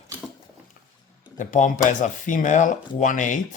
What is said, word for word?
The Pompa has a female one eight,